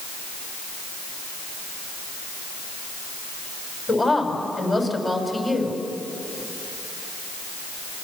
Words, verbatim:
To all, and most of all to you,